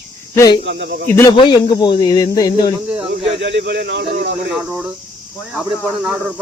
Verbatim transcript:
இதுல போய் எங்க போகுது? இது எந்த எந்த வழி?